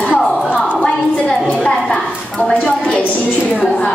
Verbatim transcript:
后啊，万一真的没办法，我们就用点心去补哈。